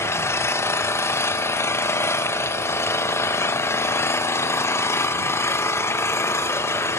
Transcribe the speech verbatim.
(no speech)